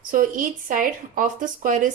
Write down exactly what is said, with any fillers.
So each side of the square is